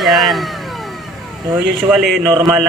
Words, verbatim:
Yan. So usually normal